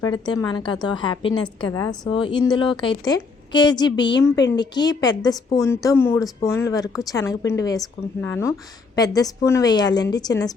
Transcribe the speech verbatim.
పెడితే మనకు అదో హ్యాపీనెస్ కదా. సో ఇందులోకైతే కేజీ బియ్యం పిండికి పెద్ద స్పూన్తో మూడు స్పూన్ల వరకు శనగపిండి వేసుకుంటున్నాను. పెద్ద స్పూన్ వేయాలండి, చిన్న